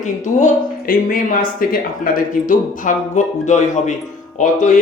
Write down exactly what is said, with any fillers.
কিন্তু এই মে মাস থেকে আপনাদের কিন্তু ভাগ্য উদয় হবে। অতএব